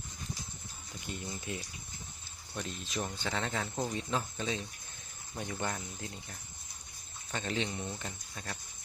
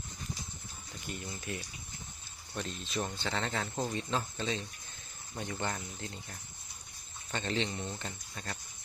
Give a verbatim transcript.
ตะกี้กรุงเทพพอดีช่วงสถานการณ์โควิดเนาะก็เลยมาอยู่บ้านที่นี่ครับพากันเลี้ยงหมูกันนะครับ